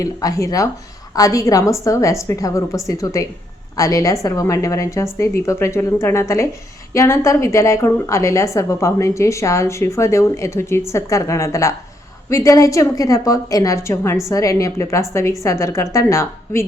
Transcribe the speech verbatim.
अहिरराव आदी ग्रामस्थ व्यासपीठावर उपस्थित होते। आलेल्या सर्व मान्यवरांच्या हस्ते दीपप्रज्वलन करण्यात आले। यानंतर विद्यालयाकडून आलेल्या सर्व पाहुण्यांचे शाल श्रीफळ देऊन यथोचित सत्कार करण्यात आला। विद्यालयाचे मुख्याध्यापक एन आर चव्हाण सर यांनी आपले प्रास्ताविक सादर करताना